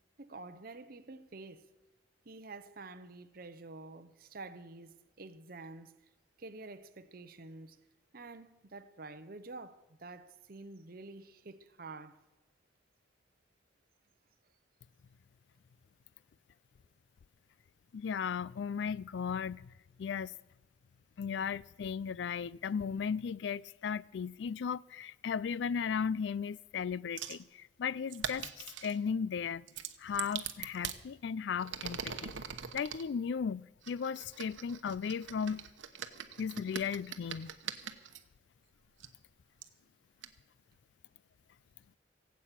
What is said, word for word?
like ordinary people face. He has family pressure, studies, exams, career expectations, and that railway job. That scene really hit hard. Yeah, oh my god. Yes, you are saying right. The moment he gets the T C job, everyone around him is celebrating. But he's just standing there, half happy and half empathy. Like he knew he was stepping away from his real dream.